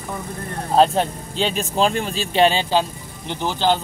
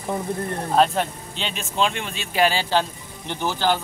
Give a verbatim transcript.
अच्छा, ये डिस्काउंट भी मजीद कह रहे हैं, जो दो चार